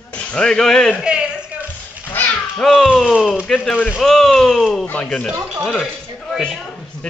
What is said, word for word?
All right, go ahead. Okay, let's go. Oh, get that. Oh, my goodness. What a, did you, did